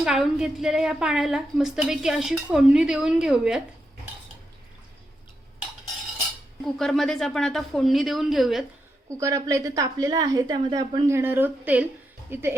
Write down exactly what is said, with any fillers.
गाळून घेतलेल्या या पाण्याला मस्तपैकी अशी फोडणी देऊन घेऊयात. कुकरमध्येच आपण आता फोडणी देऊन घेऊयात. कुकर आपला इथे तापलेला आहे, त्यामध्ये आपण घेणार आहोत तेल. इथे